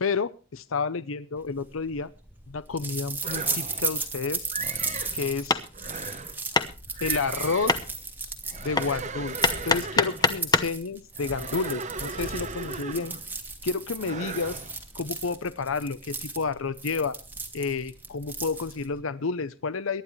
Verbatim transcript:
Pero estaba leyendo el otro día una comida muy típica de ustedes, que es el arroz de guandul. Entonces quiero que me enseñes de gandules, no sé si lo pronuncio bien. Quiero que me digas cómo puedo prepararlo, qué tipo de arroz lleva, eh, cómo puedo conseguir los gandules, cuál es la